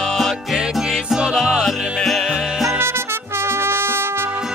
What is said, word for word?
que quiso darme.